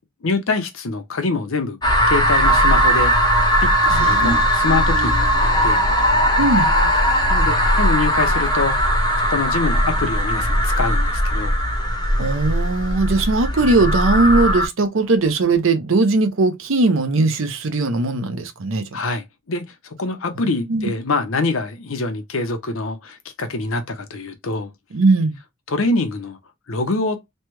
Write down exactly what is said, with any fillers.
入退室の鍵も全部携帯のスマホでピッとするもうスマートキーになっていて、うん。なので、まず入会すると、そこのジムのアプリを皆さん使うんですけど、ああ、じゃあそのアプリをダウンロードしたことで、それで同時にこうキーも入手するようなもんなんですかね、じゃあ。はい。で、そこのアプリうん。で、まあ何が非常に継続のきっかけになったかというと、うん。トレーニングのログを